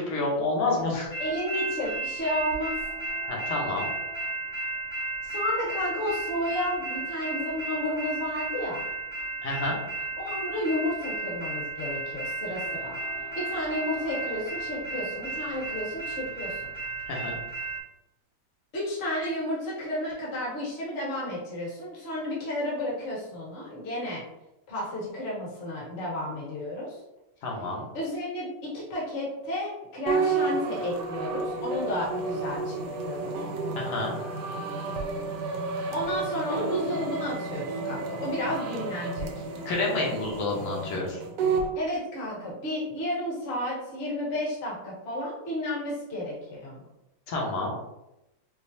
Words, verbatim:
yapıyor. Olmaz mı? Elini çek. Bir şey olmaz. Ha tamam. Sonra da kanka o soğuyan bir tane bizim hamurumuz vardı ya. Aha. O hamura yumurta kırmamız gerekiyor sıra sıra. Bir tane yumurtayı kırıyorsun, çırpıyorsun. Bir tane kırıyorsun, çırpıyorsun. Üç tane yumurta kırana kadar bu işlemi devam ettiriyorsun. Sonra bir kenara bırakıyorsun onu. Gene pastacı kremasına devam ediyoruz. Tamam. Üzerine iki pakette krem şanti ekliyoruz. Onu da güzel çırpıyoruz. Aha. Ondan sonra onu buzdolabına atıyoruz kanka. O biraz dinlenecek. Kremayı buzdolabına atıyoruz. Evet kanka. Bir yarım saat, yirmi beş dakika falan dinlenmesi gerekiyor. Tamam.